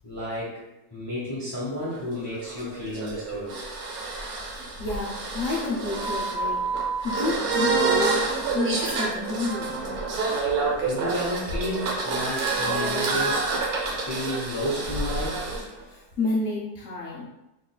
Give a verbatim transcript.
like meeting someone who makes you feel understood. Yeah, I completely agree. Good people makes you human. Building chemistry like many things feel lost in life. Many time.